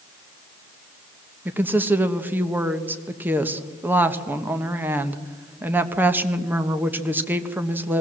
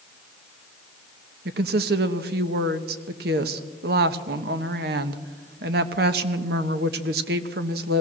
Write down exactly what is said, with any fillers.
It consisted of a few words, a kiss, the last one, on her hand, and that passionate murmur which had escaped from his lips.